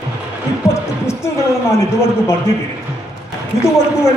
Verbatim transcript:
ಇಪ್ಪತ್ತು ಪುಸ್ತಕಗಳನ್ನು ನಾನು ಇದುವರೆಗೂ ಬರೆದಿದ್ದೀನಿ. ಇದುವರೆಗೂ